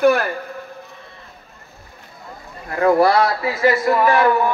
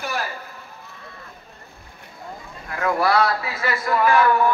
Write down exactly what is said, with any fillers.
अरे वाह, अतिशय सुंदर.